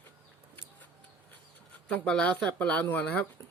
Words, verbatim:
ต้องปลาร้าแซ่บปลาร้านัวนะครับ